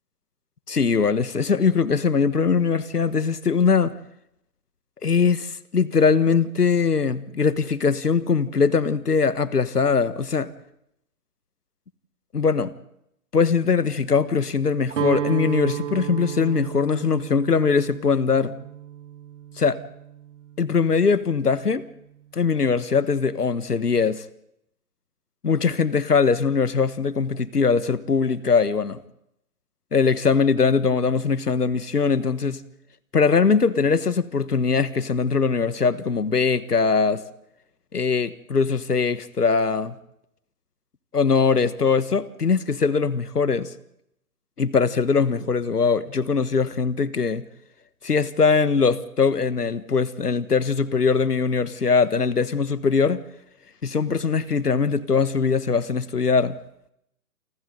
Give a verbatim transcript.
Sí, igual, es, ese- yo creo que ese mayor problema de la universidad es este, una, es literalmente gratificación completamente a- aplazada. O sea, bueno, puedes sentirte gratificado, pero siendo el mejor. En mi universidad, por ejemplo, ser el mejor no es una opción que la mayoría se puedan dar. O sea, el promedio de puntaje en mi universidad es de once diez. Mucha gente jala, es una universidad bastante competitiva de ser pública y bueno, el examen literalmente tomamos un examen de admisión, entonces, para realmente obtener esas oportunidades que se dan dentro de la universidad, como becas, eh, cursos extra, honores, todo eso, tienes que ser de los mejores. Y para ser de los mejores, wow, yo he conocido a gente que sí está en los top, en el puesto, en el tercio superior de mi universidad, en el décimo superior, y son personas que literalmente toda su vida se basan en estudiar.